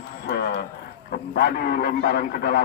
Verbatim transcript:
kembali lemparan ke dalam